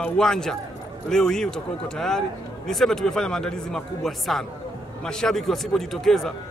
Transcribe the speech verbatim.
Uwanja leo hii utakuwa uko tayari. Niseme tumefanya maandalizi makubwa sana. Mashabiki wasipojitokeza